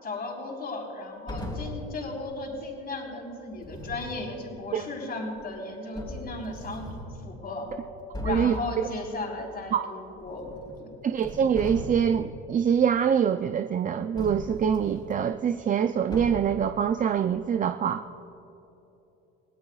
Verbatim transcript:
找到工作，然后尽这个工作尽量跟自己的专业，尤其博士上的研究尽量的相符合，然后接下来再读博，会减轻你的一些一些压力。我觉得真的，如果是跟你的之前所练的那个方向一致的话。